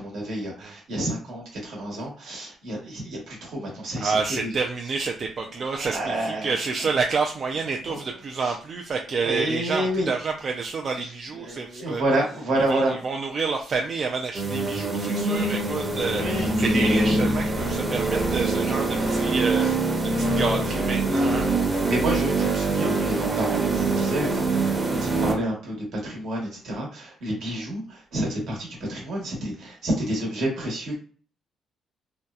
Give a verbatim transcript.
on avait il y a, il y a cinquante, quatre-vingts ans, il n'y a, a plus trop maintenant. Ah, c'est terminé cette époque-là. Ça signifie euh... que c'est ça, la classe moyenne étouffe de plus en plus, fait que et les gens ont plus d'argent pour aller ça dans les bijoux. C'est, voilà, voilà, ils, vont, voilà. ils vont nourrir leur famille avant d'acheter des bijoux, c'est sûr. Écoute, euh, c'est des riches seulement qui peuvent se permettre de, ce genre de petits, euh, de petits gâteries maintenant. Mais moi, je, je me souviens, on disait, on parlait un peu de patrimoine, et cetera. Les bijoux, ça faisait partie du patrimoine. C'était, c'était des objets précieux